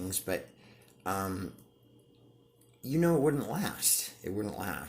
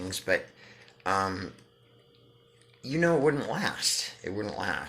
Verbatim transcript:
things, but um, you know it wouldn't last. It wouldn't last.